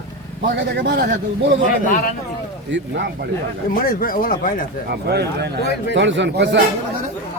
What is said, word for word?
ત્રણસો ને પચાસ